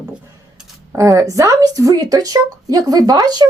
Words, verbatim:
Замість виточок, як ви бачили,